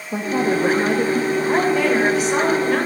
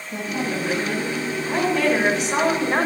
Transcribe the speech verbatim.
One better of solid enough